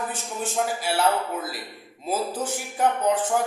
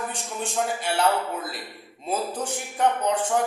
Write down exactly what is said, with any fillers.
commission allow করলে মধ্যশিক্ষা পর্ষদ